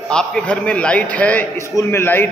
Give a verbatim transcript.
आपके घर में लाइट है, स्कूल में लाइट